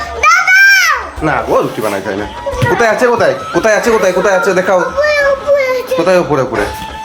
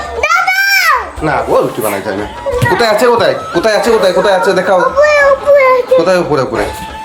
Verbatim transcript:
না গো রুটি বানাই যায় না। কোথায় আছে কোথায় কোথায় আছে কোথায় কোথায় আছে দেখাও। কোথায় উপরে উপরে